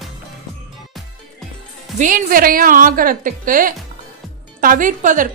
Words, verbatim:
வீண் விரயம் ஆகிறதுக்கு தவிர்ப்பதற்கு